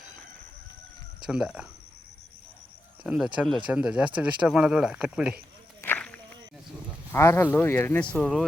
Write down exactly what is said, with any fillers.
ಚಂದ ಚಂದ ಚಂದ ಚಂದ ಜಾಸ್ತಿ ಡಿಸ್ಟರ್ಬ್ ಮಾಡೋದು ಬೇಡ, ಕಟ್ಬಿಡಿ. ಆರಲ್ಲೂ ಎರಡನೇ ಸೂರು